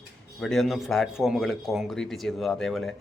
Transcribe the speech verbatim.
ഇവിടെയൊന്നും പ്ലാറ്റ്ഫോമുകൾ കോൺക്രീറ്റ് ചെയ്തതോ അതേപോലെ